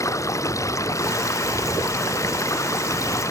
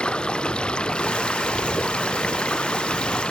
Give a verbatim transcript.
(no speech)